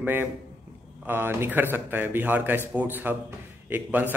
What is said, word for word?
में निखर सकता है। बिहार का स्पोर्ट्स हब एक बन